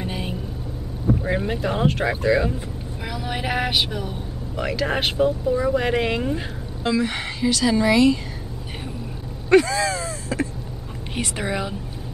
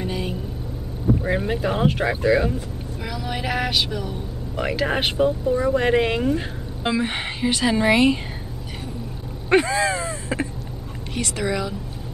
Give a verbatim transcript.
Morning. We're in McDonald's drive-thru. We're on the way to Asheville. Going to Asheville for a wedding. Um, here's Henry. He's thrilled.